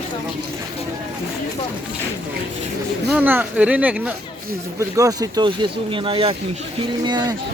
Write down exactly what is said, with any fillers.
No na rynek no, z Bydgoszczy to już jest u mnie na jakimś filmie.